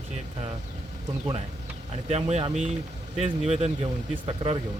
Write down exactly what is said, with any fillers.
एक कुणकुण आहे आणि त्यामुळे आम्ही तेच निवेदन घेऊन तीच तक्रार घेऊन